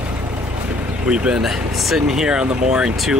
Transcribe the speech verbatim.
We've been sitting here on the mooring too